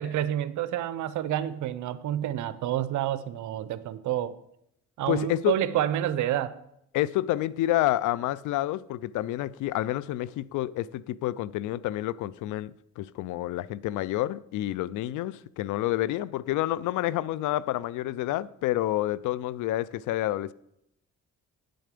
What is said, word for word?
el crecimiento sea más orgánico y no apunten a todos lados, sino de pronto a Pues un esto, público al menos de edad. esto también tira a más lados porque también aquí, al menos en México, este tipo de contenido también lo consumen pues como la gente mayor y los niños que no lo deberían porque no, no, no manejamos nada para mayores de edad, pero de todos modos la idea es que sea de adolescentes.